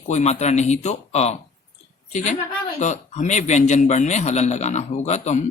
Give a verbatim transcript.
कोई मात्रा नहीं तो अ। ठीक है, तो हमें व्यंजन वर्ण में हलन लगाना होगा, तो हम